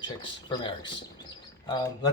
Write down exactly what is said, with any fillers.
chicks from Eric's. Um, let's